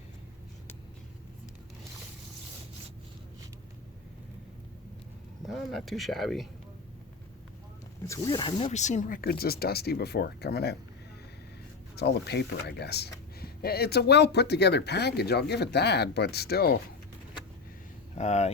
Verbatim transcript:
No, not too shabby. It's weird. I've never seen records this dusty before coming out. It's all the paper, I guess. It's a well put together package, I'll give it that, but still, uh,